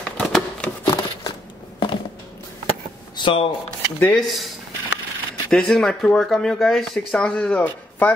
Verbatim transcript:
So this this is my pre-workout meal, guys. Six ounces of